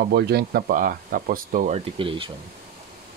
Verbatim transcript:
ball joint na paa, tapos toe articulation.